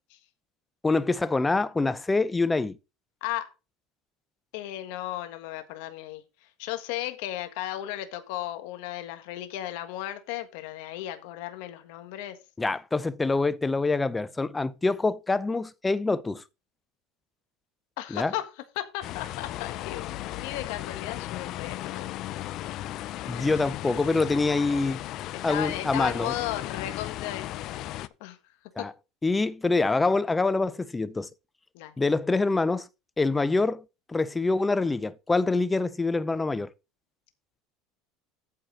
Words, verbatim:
Uno empieza con A, una C y una I. Ah, eh, no, no me voy a acordar ni ahí. Yo sé que a cada uno le tocó una de las reliquias de la muerte, pero de ahí acordarme los nombres. Ya, entonces te lo voy, te lo voy a cambiar. Son Antíoco, Cadmus e Ignotus. ¿Ya? Ni de casualidad yo no sé. Yo tampoco, pero lo tenía ahí a, Estaba, un- de- a estaba en mano. modo recontra de- Ya. Y, pero ya, hagamos, hagámoslo más sencillo entonces. Dale. De los tres hermanos, el mayor recibió una reliquia. ¿Cuál reliquia recibió el hermano mayor?